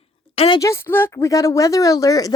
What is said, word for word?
And I just looked, we got a weather alert